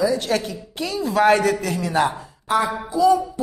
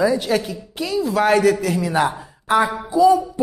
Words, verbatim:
é que quem vai determinar a composição